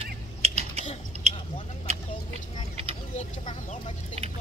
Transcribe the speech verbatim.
món nó bạc tôm với ngon, nóច្បាស់ហ្មងមកទិញ